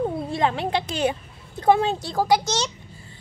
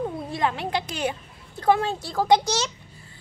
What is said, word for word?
gì làm mấy cái kia, chỉ có mấy chỉ có cá chép.